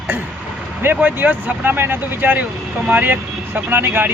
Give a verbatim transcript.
મેં કોઈ દિવસ સપનામાં નહોતું વિચાર્યું તો મારી એક સપનાની ગાડી